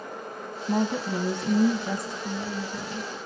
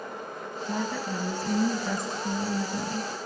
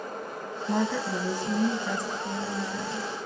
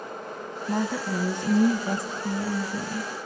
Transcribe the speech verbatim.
Margaret Rose, New Westminster.